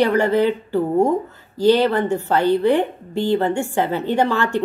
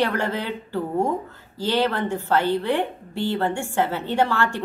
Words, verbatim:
எவ்வளவு two, A வந்து five, B வந்து seven. இத மாத்தி